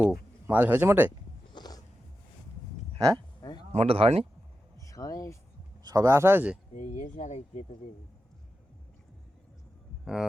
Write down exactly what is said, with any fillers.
ও মাছ হয়েছে মোটে? হ্যাঁ মোটে ধরেনি, সবে আসা হয়েছে।